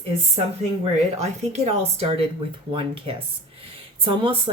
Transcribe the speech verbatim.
is something where it, I think it all started with one kiss. It's almost like